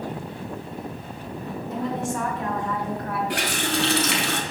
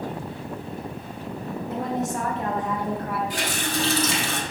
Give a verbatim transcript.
And when they saw Galahad, they cried,